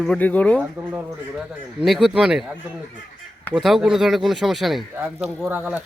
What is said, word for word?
body গরু একদম নরবডি গরু দেখেন নিখুঁত মানের একদম নিখুঁত কোথাও কোনো ধরনের কোনো সমস্যা নেই একদম গোড়া গালা